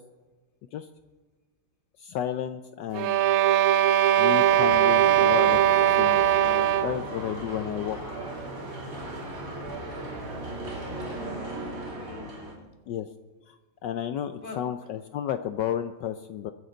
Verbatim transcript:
just silence and recalming a lot of things. That is what I do when I walk. Yes, and I know it sounds I sound like a boring person, but